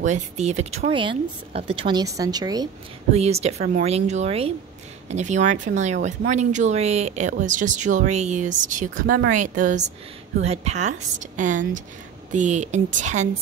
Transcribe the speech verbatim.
with the Victorians of the twentieth century who used it for mourning jewelry. And if you aren't familiar with mourning jewelry, it was just jewelry used to commemorate those who had passed, and the intense